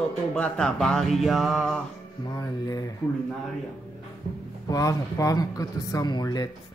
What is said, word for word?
To брата авария. Мале. Кулинария. Плавно, плавно като самолет.